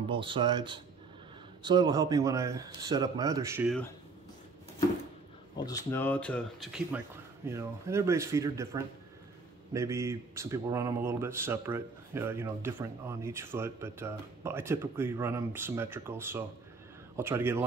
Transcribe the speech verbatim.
on both sides. So it'll help me when I set up my other shoe. I'll just know to, to keep my, you know, and everybody's feet are different. Maybe some people run them a little bit separate, uh, you know, different on each foot, but uh, I typically run them symmetrical, so I'll try to get a